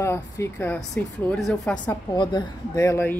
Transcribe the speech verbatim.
Ela fica sem flores, eu faço a poda dela aí.